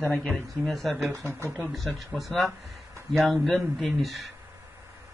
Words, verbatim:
Gelen kimyasal reaksiyon kurtulup dışına çıkmasına yangın denir.